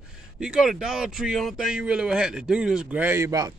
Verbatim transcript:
You go to Dollar Tree, only thing you really would have to do is grab you about